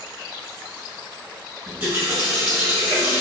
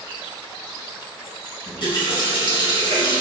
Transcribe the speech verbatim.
(no speech)